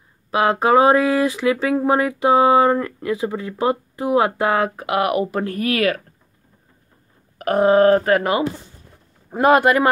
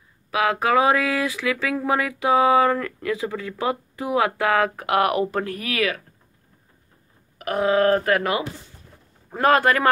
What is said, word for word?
Kalori, sleeping monitor, ya seperti foto attack, uh, open here. Uh, no, no tadi